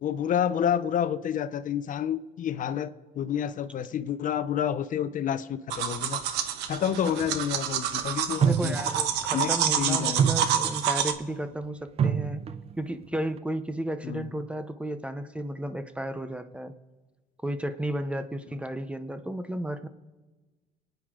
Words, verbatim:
वो बुरा बुरा बुरा होते जाता था। इंसान की हालत दुनिया सब वैसी बुरा बुरा होते होते लास्ट में खत्म हो गया। खत्म तो हो गया दुनिया कभी तो देखो यार, खत्म होना मतलब डायरेक्ट भी खत्म हो सकते हैं, क्योंकि कोई कोई किसी का एक्सीडेंट होता है तो कोई अचानक से मतलब एक्सपायर हो जाता है, कोई चटनी बन जाती है उसकी गाड़ी के अंदर, तो मतलब मरना